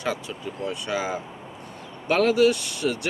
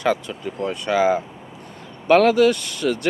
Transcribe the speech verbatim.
সাতষট্টি পয়সা। বাংলাদেশ যে